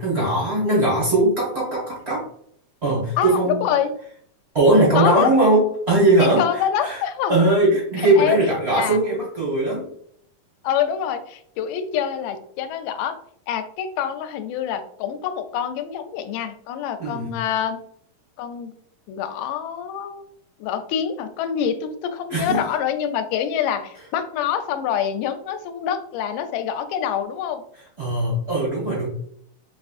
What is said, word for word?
nó gõ nó gõ xuống cốc cốc cốc cốc cốc. Ờ À, tôi đúng không. rồi, Ủa là con có đó đó, đúng không? Ờ vậy cái hả? con đó đó. Ơi khi mà nó Ê, gõ, gõ xuống à, nghe mắc cười lắm. ờ đúng rồi, chủ yếu chơi là cho nó gõ. À, cái con đó hình như là cũng có một con giống giống vậy nha, con là Ừ. con à, con gõ gõ kiến hả, con gì tôi tôi không nhớ rõ rồi, nhưng mà kiểu như là bắt nó xong rồi nhấn nó xuống đất là nó sẽ gõ cái đầu đúng không? Ờ ờ đúng rồi đúng.